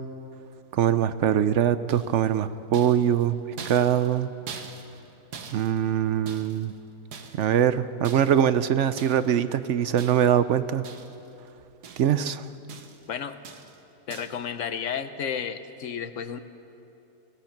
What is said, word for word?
Comer más carbohidratos, comer más pollo, pescado. Mm, a ver, algunas recomendaciones así rapiditas que quizás no me he dado cuenta. ¿Tienes? Bueno, te recomendaría este, si después de un